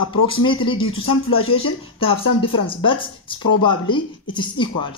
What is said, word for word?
approximately due to some fluctuation to have some difference, but it's probably it is equal.